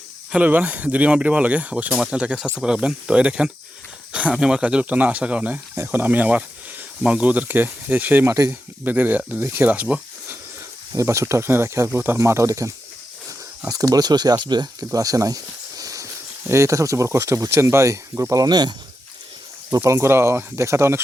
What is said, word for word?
Hello এবার যদি আমার ভিডিও ভালো লাগে অবশ্যই আমার চ্যানেলটাকে সাবস্ক্রাইব করে রাখবেন। তো এই দেখেন আমি আমার কাজের লোকটা না আসার কারণে এখন আমি আবার আমার গরুদেরকে এই সেই মাটি বেঁধে রেখে আসবো। এই বাছুরটা ওখানে রেখে আসবো, তার মাটাও দেখেন আজকে বলেছিল সে আসবে কিন্তু আসে নাই। এইটা সবচেয়ে বড় কষ্ট বুঝছেন ভাই, গরু পালনে গরু পালন করা দেখাটা অনেক